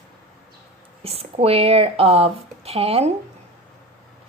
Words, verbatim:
square of ten